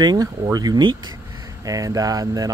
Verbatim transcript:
or unique, and, uh, and then